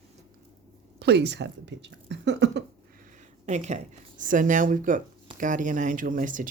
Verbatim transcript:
Please have the picture. Okay, so now we've got guardian angel message.